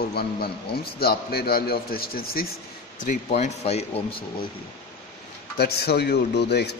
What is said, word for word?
one one ohms. The applied value of resistance is three point five ohms over here. That's how you do the experiment.